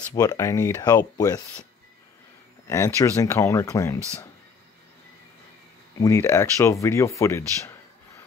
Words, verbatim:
That's what I need help with. Answers and counterclaims. We need actual video footage